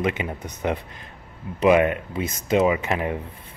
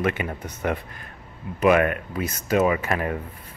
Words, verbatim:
looking at this stuff, but we still are kind of